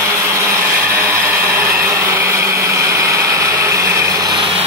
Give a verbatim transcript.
(no speech)